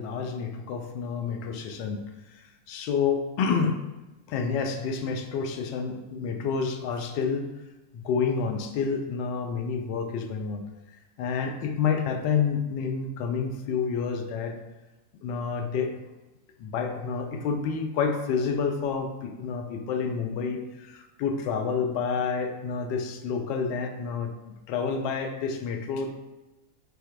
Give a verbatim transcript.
large network of uh, metro station. So, and yes, this metro station metros are still going on. Still, uh, many work is going on, and it might happen in coming few years that uh, they, by uh, it would be quite feasible for pe- uh, people in Mumbai to travel by uh, this local la- uh, travel by this metro